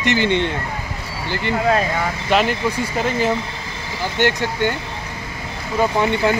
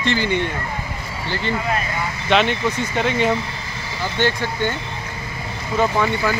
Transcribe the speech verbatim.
भी नहीं है, लेकिन जाने की कोशिश करेंगे हम। आप देख सकते हैं पूरा पानी पानी